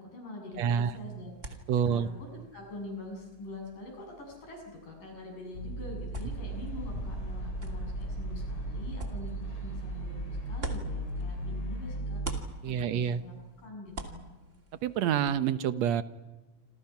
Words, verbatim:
Takutnya malah jadi bikin Iya, stres dan betul. sekarang pun ketika aku nimbang sebulan sekali kok tetap stres gitu, Kak, kayak nggak ada bedanya juga gitu. Jadi kayak bingung apakah memang aku harus kayak seminggu sekali atau minggu misalnya dua minggu sekali gitu ya, kayak bingung juga sih, Kak, apa Iya yang harus iya. dilakukan gitu kan. Tapi pernah mencoba